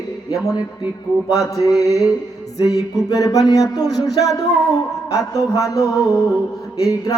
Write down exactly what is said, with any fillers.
এমন একটি কূপ আছে যেই কূপের পানি এত সুস্বাদু এত ভালো, এই